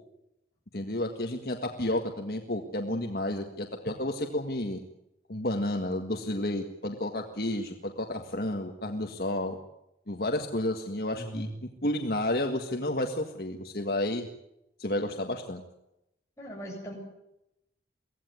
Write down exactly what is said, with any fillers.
entendeu? Aqui a gente tinha tapioca também, pô, que é bom demais. Aqui a tapioca você come com banana, doce de leite, pode colocar queijo, pode colocar frango, carne do sol, e várias coisas assim. Eu acho que em culinária você não vai sofrer, você vai, você vai gostar bastante. Cara, mas então,